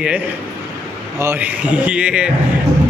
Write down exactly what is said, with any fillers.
है और ये है